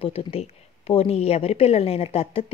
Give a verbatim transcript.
పోతుంది. పోనీ ఎవరి పిల్లలైనా దత్తత